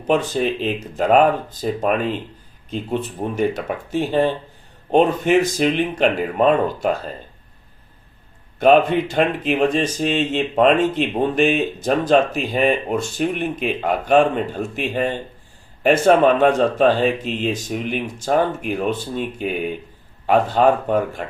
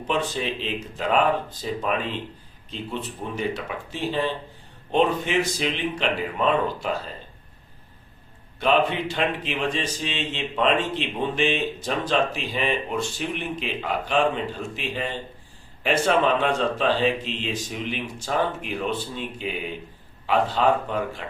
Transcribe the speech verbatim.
ऊपर से एक दरार से पानी की कुछ बूंदें टपकती हैं और फिर शिवलिंग का निर्माण होता है। काफी ठंड की वजह से ये पानी की बूंदें जम जाती हैं और शिवलिंग के आकार में ढलती है। ऐसा माना जाता है कि ये शिवलिंग चांद की रोशनी के आधार पर घट